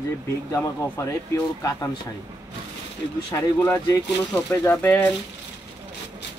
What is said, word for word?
যে বিগ ধামাকা অফারে পিওর কাতান শাড়ি, এই শাড়িগুলা যে কোনো শপে যাবেন